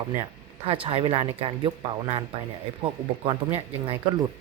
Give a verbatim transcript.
เนี่ยถ้าใช้เวลาในการยกเป๋านานไปเนี่ยไอ้พวกอุปกรณ์พวกเนี้ยยังไงก็หลุด